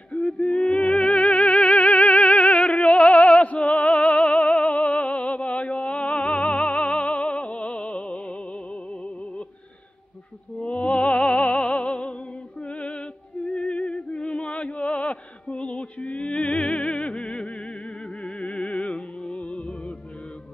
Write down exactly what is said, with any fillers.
Лучи